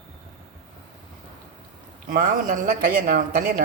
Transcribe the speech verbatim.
மாவு நல்லா கையை நான் தண்ணீர்